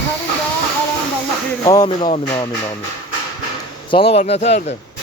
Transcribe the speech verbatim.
Amin, amin, amin, amin. Sana var nətərdir?